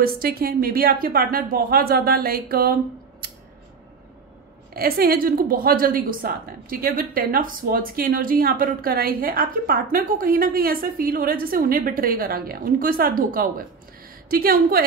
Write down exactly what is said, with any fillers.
Egoistic हैं, may be आपके partner बहुत ज़्यादा लाइक ऐसे हैं जिनको बहुत जल्दी गुस्सा आता है, ठीक है। विद टेन ऑफ स्वॉर्ड्स की एनर्जी यहाँ पर उठ कर आई है। आपके पार्टनर को कहीं ना कहीं ऐसा फील हो रहा है जैसे उन्हें बिट्रे करा गया, उनको साथ धोखा हुआ है, ठीक है। उनको